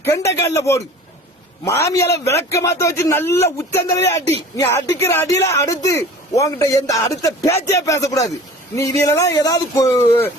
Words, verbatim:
கெண்ட கால்ல போடு. மாமியால விளக்க மாத்த வச்சு நல்ல உச்சந்தலையே அடி. நீ அடிக்கிற அடியில அடுத்து உன்கிட்ட எந்த அடுத்த பேச்சே பேசக்கூடாது. நீ இதுல ஏதாவது